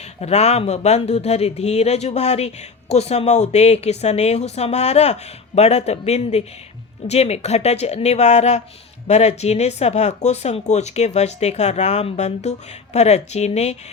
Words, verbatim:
राम बंधु धरि धीरज भारी, कुसमौ देख स्नेहु समारा, बढ़त बिंद जिम घटज निवारा। भरत जी ने सभा को संकोच के वश देखा। राम बंधु भरत जी ने